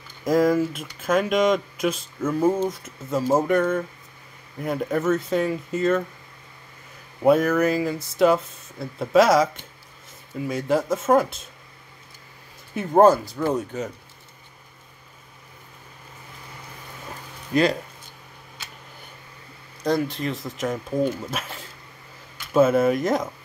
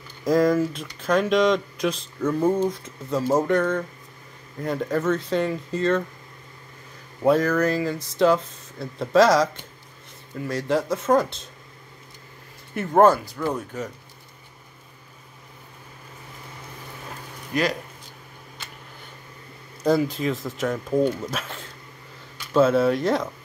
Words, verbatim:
and kinda just removed the motor and everything here, wiring and stuff at the back, and made that the front. He runs really good. Yeah. And he has this giant pole in the back. But, uh, yeah.